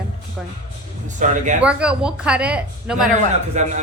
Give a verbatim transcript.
Keep going. Start again? We're go- we'll cut it no, no matter no, no, what. No, because I'm, I'm